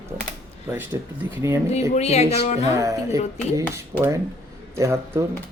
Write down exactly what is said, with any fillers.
তো প্রাইসটা একটু দেখে নিই আমি। একত্রিশ হ্যাঁ একত্রিশ পয়েন্ট তেহাত্তর